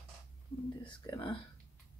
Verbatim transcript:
I'm just gonna